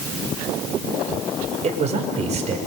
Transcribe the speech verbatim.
It was on these stairs